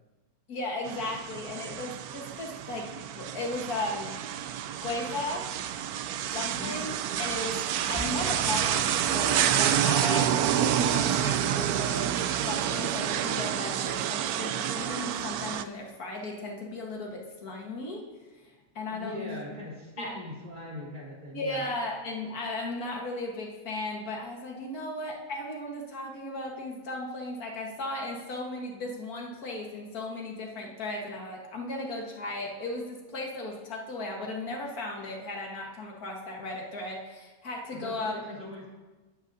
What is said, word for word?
Yeah, exactly, and it was just this, like, it was, um, Wayfa something, and it was, I've never had it before, like, um, sometimes when they're fried, they tend to be a little bit slimy, and I don't Yeah, kind of sticky, slimy kind of thing. Yeah. yeah, and I, I'm not really a big fan, but I was like, you know what? Everyone is talking about these dumplings. Like I saw it in so many, this one place in so many different threads, and I was like, I'm gonna go try it. It was this place that was tucked away. I would have never found it had I not come across that Reddit thread. Had to go That out place is and always